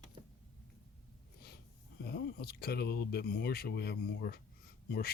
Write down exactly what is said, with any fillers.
Well, let's cut a little bit more so we have more more